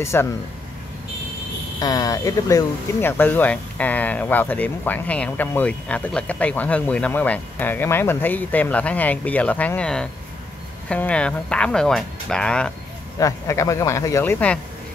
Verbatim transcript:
Edition à, ích vê chín nghìn bốn trăm các bạn, à, vào thời điểm khoảng hai nghìn không trăm mười, à, tức là cách đây khoảng hơn mười năm các bạn. À, cái máy mình thấy tem là tháng hai, bây giờ là tháng tháng tháng tám rồi các bạn. Đã rồi, cảm ơn các bạn theo dõi clip ha.